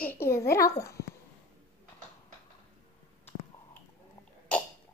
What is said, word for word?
y beber agua.